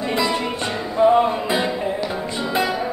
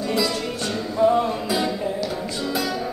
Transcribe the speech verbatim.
(no speech)